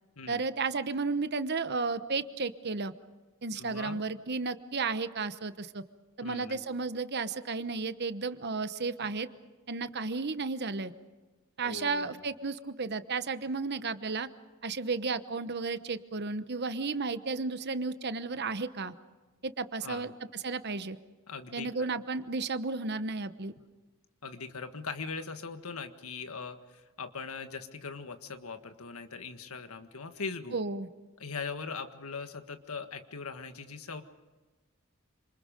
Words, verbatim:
हं. तर त्यासाठी म्हणून मी त्यांचं अ, पेज चेक केलं मग? Instagramवर, की नक्की आहे का असं-तसं. तर मला ते हं. समजलं, की असं काही नाहीये. ते एकदम अ, सेफ आहेत. त्यांना काहीही नाही झालंय. अशा ओह! फेक न्यूज खूप येतात. त्यासाठी मग नाही का आपल्याला असे वेगळे अकाउंट वगैरे चेक करून किंवा ही माहिती अजून दुसऱ्या न्यूज चॅनलवर आहे का? हे तपासावं हां. तपासायला पाहिजे. अगदी जेणेकरून खरं. आपण दिशाभूल होणार नाही आपली. अगदी खरं. पण काही वेळेस असं होतं ना, की अ, आपण अ, जास्ती करून WhatsApp वापरतो, नाहीतर Instagram किंवा Facebook हो. ह्यावर आपलं सतत अ, ॲक्टिव्ह राहण्याची जी सवय